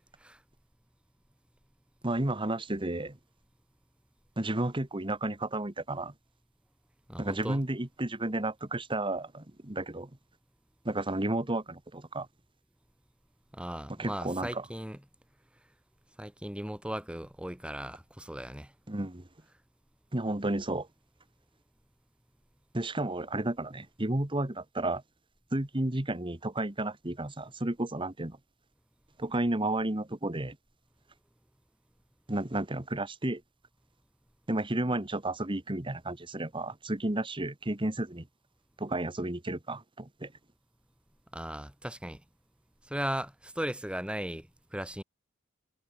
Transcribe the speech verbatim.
まあ今話してて、自分は結構田舎に傾いたから、あ、なんか自分本当。で行って自分で納得したんだけど、なんかそのリモートワークのこととか、まあ、結ああ、まあ構なんか、最近、最近リモートワーク多いからこそだよね。うん。いや、本当にそう。で、しかも俺あれだからね、リモートワークだったら、通勤時間に都会行かなくていいからさ、それこそなんていうの、都会の周りのとこで、なん、なんていうの、暮らして、で、まあ昼間にちょっと遊び行くみたいな感じにすれば、通勤ラッシュ経験せずに都会遊びに行けるか、と思って。ああ、確かに。それはストレスがない暮らし